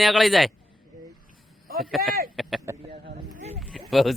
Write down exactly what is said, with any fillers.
નીકળી જાય બહુ